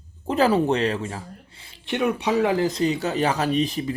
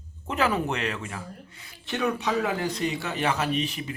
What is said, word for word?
꽂아놓은 거예요. 그냥 칠월 팔일 날 했으니까 약 한 이십 일